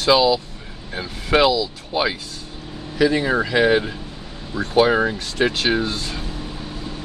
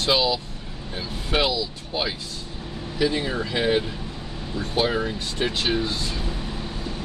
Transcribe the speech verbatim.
herself and fell twice, hitting her head, requiring stitches.